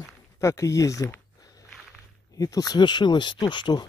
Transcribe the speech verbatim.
так и ездил. И тут свершилось то, что